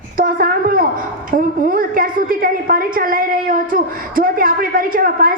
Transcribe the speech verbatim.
તો સાંભળો, હું હું અત્યાર સુધી તેની પરીક્ષા લઈ રહ્યો છું. જો તે આપણી પરીક્ષામાં પાસ